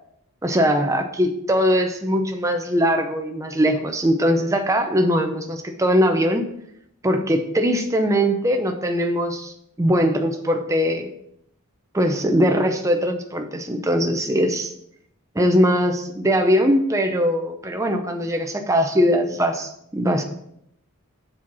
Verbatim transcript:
O sea, aquí todo es mucho más largo y más lejos. Entonces acá nos movemos más que todo en avión porque tristemente no tenemos buen transporte, pues de resto de transportes. Entonces sí es, es más de avión, pero, pero bueno, cuando llegas a cada ciudad vas, vas.